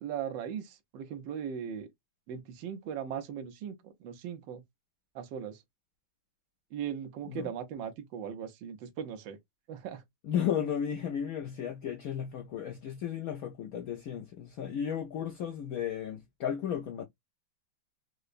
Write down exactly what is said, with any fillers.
la raíz, por ejemplo, de veinticinco era más o menos cinco, no cinco a solas. Y él como que era No, matemático o algo así, entonces pues no sé. no, no, mi, a mi universidad, que de hecho es la facultad, yo estoy en la facultad de ciencias, o sea, y llevo cursos de cálculo con matemáticas.